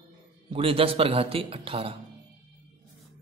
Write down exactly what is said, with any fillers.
गुणे दस पर घाती अट्ठारह।